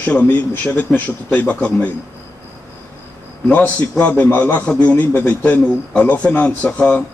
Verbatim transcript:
של אמיר בשבט משוטטי בכרמל. נועה סיפרה במהלך הדיונים בביתנו על אופן ההנצחה